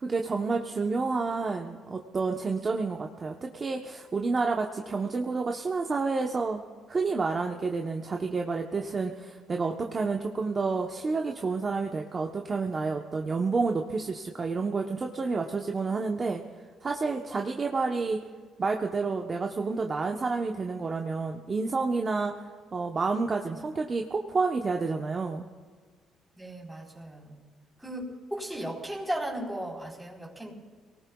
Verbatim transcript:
그게 정말 중요한 어떤 쟁점인 것 같아요. 특히 우리나라 같이 경쟁 구도가 심한 사회에서 흔히 말하게 되는 자기 개발의 뜻은 내가 어떻게 하면 조금 더 실력이 좋은 사람이 될까? 어떻게 하면 나의 어떤 연봉을 높일 수 있을까? 이런 거에 좀 초점이 맞춰지고는 하는데 사실 자기 개발이 말 그대로 내가 조금 더 나은 사람이 되는 거라면 인성이나 어, 마음가짐, 성격이 꼭 포함이 돼야 되잖아요. 네, 맞아요. 그 혹시 역행자라는 거 아세요? 역행